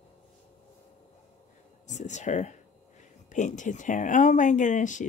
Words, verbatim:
This is her painted hair. Oh my goodness, she's